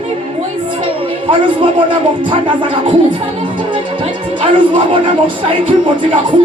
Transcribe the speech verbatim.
Aluzibabona ngokuthanda kakhulu. Aluzibabona ngokushaya ikeyboard kakhulu.